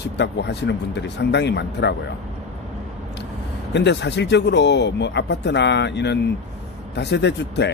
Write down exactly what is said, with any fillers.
싶다고 하시는 분들이 상당히 많더라고요. 근데 사실적으로 뭐 아파트나 이런 다세대 주택